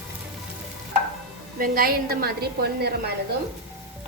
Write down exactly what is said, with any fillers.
வெங்காயம் இந்த மாதிரி பொன் நிறமானதும்